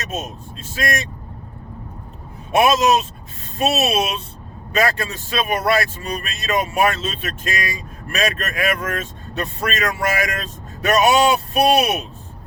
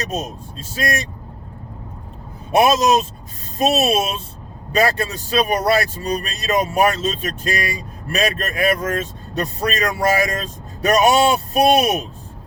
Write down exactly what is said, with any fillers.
labels. You see, all those fools back in the civil rights movement, you know, Martin Luther King, Medgar Evers, the Freedom Riders, they're all fools.